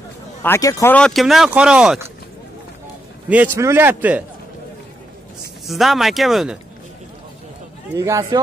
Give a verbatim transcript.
Aka qorat kimdan qorat? Nech pul bo'lyapti? Sizdanmi aka buni? Egasi